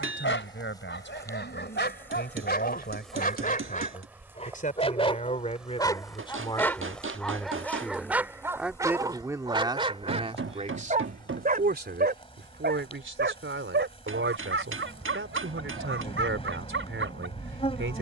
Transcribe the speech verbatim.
Sometime thereabouts, apparently, painted all black lines of the cover, excepting a narrow red ribbon which marked the line of the shear. I bit a windlass and the mast brakes the force of it before it reached the skylight. A large vessel, about two hundred tons thereabouts, apparently, painted